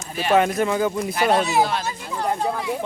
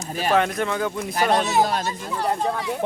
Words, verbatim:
पाण्याच्या मागे आपण निसर्ग